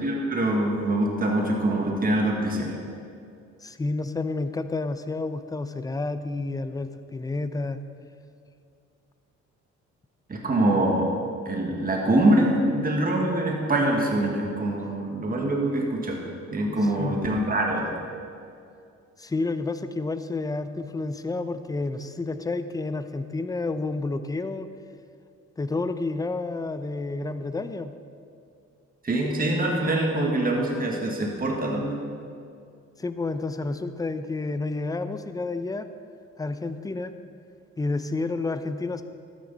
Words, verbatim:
pero me gusta mucho como Cristina la policía. Sí, no sé, a mí me encanta demasiado Gustavo Cerati, Alberto Spinetta. Es como el- la cumbre del rock en español, según yo. Es como lo más loco que he escuchado. Tienen como Sí. temas raros. Sí, lo que pasa es que igual se ha harto influenciado porque no sé si cacháis que en Argentina hubo un bloqueo de todo lo que llegaba de Gran Bretaña. Sí, sí, no, al final como que la música se, se exporta también. Sí, pues entonces resulta de que no llegaba música de allá a Argentina y decidieron los argentinos